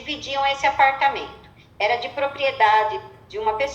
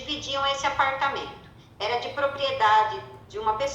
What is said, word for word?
dividiam esse apartamento. Era de propriedade de uma pessoa